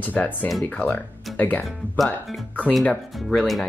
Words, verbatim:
to that sandy color again, but cleaned up really nice.